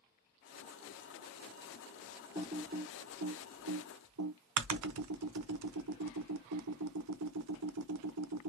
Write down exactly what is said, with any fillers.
(no speech)